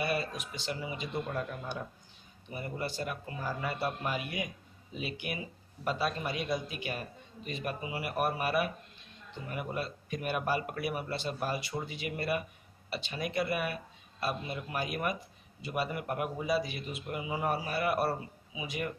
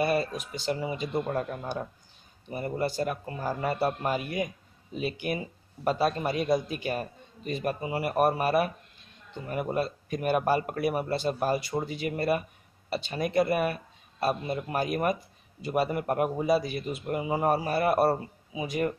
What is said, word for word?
उस पर सर ने मुझे दो पड़ाका मारा। तो मैंने बोला सर आपको मारना है तो आप मारिए, लेकिन बता के मारिए गलती क्या है। तो इस बात पर उन्होंने और मारा। तो मैंने बोला, फिर मेरा बाल पकड़ लिया। मैं बोला सर बाल छोड़ दीजिए, मेरा अच्छा नहीं कर रहा है, आप मेरे को मारिए मत, जो बात है मेरे पापा को बुला दीजिए। तो उस पर उन्होंने और मारा और मुझे